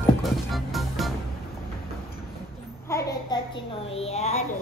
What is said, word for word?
春たちの家ある？